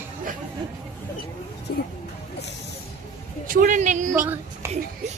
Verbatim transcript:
చూడండి ఎన్ని